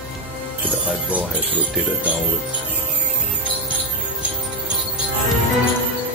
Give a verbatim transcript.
So the eyebrow has rotated downwards.